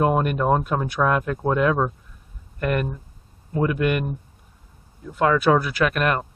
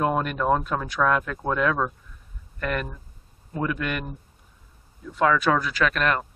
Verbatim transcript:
on into oncoming traffic, whatever, and would have been fire charger checking out.